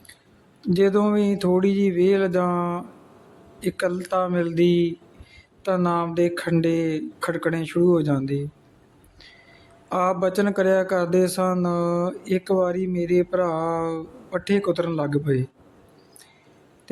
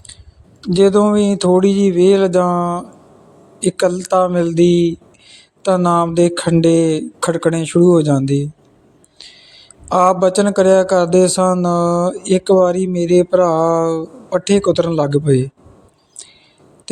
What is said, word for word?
ਜਦੋਂ ਵੀ ਥੋੜ੍ਹੀ ਜਿਹੀ ਵਿਹਲ ਜਾਂ ਇਕੱਲਤਾ ਮਿਲਦੀ ਤਾਂ ਨਾਮ ਦੇ ਖੰਡੇ ਖੜਕਣੇ ਸ਼ੁਰੂ ਹੋ ਜਾਂਦੇ। ਆਪ ਬਚਨ ਕਰਿਆ ਕਰਦੇ ਸਨ। ਇੱਕ ਵਾਰੀ ਮੇਰੇ ਭਰਾ ਪੱਠੇ ਕੁਤਰਨ ਲੱਗ ਪਏ